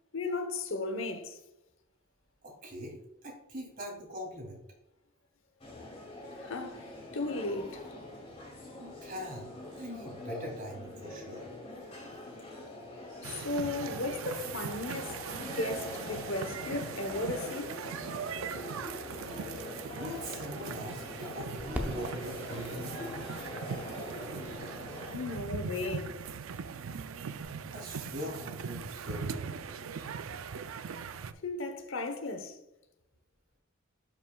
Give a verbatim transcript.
We are not soulmates. Okay, I take back the compliment. Huh? Too late. Damn, I need better timing for sure. So, what's the funniest guest request you've ever received? Not simple. No way. I swear compliment is very universal. That's priceless.